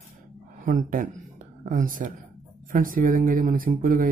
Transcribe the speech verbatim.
One ten answer. Friends ఈ విధంగా అయితే మనకి సింపుల్గా